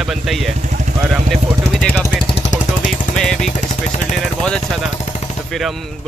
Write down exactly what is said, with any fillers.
बनता ही है। और हमने फ़ोटो भी देखा, फिर फ़ोटो भी में भी स्पेशल डिनर बहुत अच्छा था, तो फिर हम